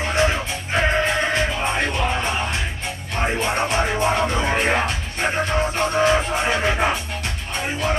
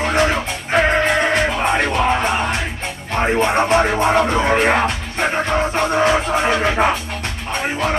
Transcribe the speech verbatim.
Marihuana, marihuana, marihuana, marihuana,